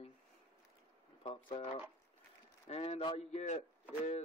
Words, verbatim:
It pops out, and all you get is